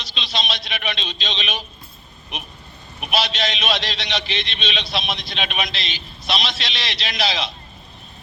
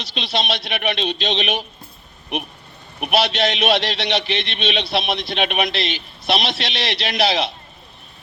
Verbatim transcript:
సంబంధించినటువంటి ఉద్యోగులు ఉపాధ్యాయులు అదేవిధంగా కేజీబీలకు సంబంధించినటువంటి సమస్యలే ఎజెండాగా